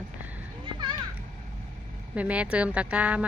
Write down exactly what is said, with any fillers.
แม่แม่เจิมตะกร้ามา